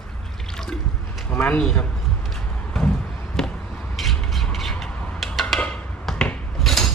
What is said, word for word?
ประมาณนี้ครับ